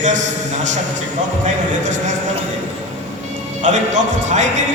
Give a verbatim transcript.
નાશક છે, કફ થાય ને એટલે તો શ્વાસ પડી જાય. હવે કફ થાય કેવી